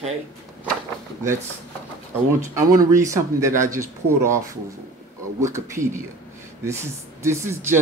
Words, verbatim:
Okay. Let's. I want. I want to read something that I just pulled off of uh, Wikipedia. This is. This is just.